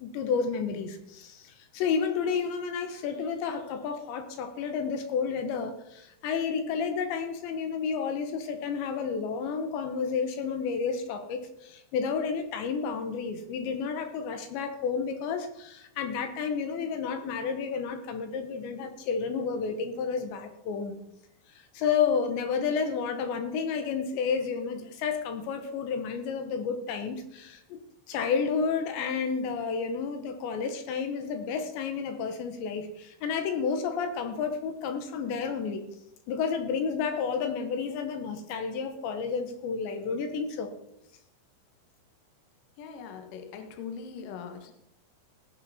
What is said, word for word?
to those memories. So even today, you know, when I sit with a cup of hot chocolate in this cold weather, I recollect the times when, you know, we all used to sit and have a long conversation on various topics without any time boundaries. We did not have to rush back home because at that time, you know, we were not married, we were not committed, we didn't have children who were waiting for us back home. So, nevertheless, what one thing I can say is, you know, just as comfort food reminds us of the good times, childhood and uh, you know the college time is the best time in a person's life, and I think most of our comfort food comes from there only because it brings back all the memories and the nostalgia of college and school life. Don't you think so? Yeah, yeah. I, I truly uh,